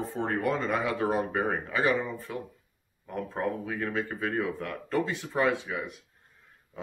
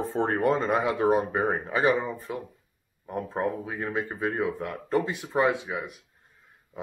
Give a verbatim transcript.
forty-one and I had the wrong bearing. I got it on film. I'm probably going to make a video of that. Don't be surprised, guys.